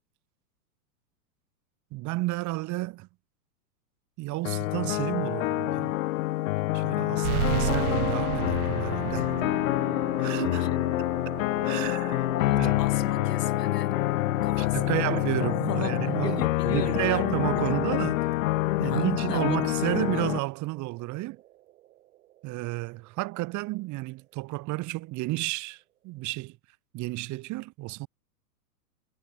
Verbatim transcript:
Ben de herhalde Yavuz Sultan Selim olurum ya. Şöyle aslan askerden devam ederim herhalde. Asma kesmede Şaka yapıyorum. Yani birlikte yaptım o konuda da. Yani niçin olmak isterdim, biraz altını doldurayım. Ee, hakikaten yani toprakları çok geniş bir şey genişletiyor. Osmanlı